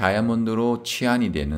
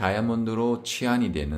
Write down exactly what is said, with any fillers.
다이아몬드로 치안이 되는